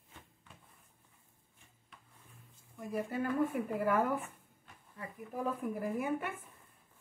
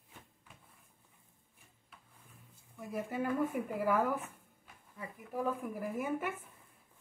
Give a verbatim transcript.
Pues ya tenemos integrados aquí todos los ingredientes.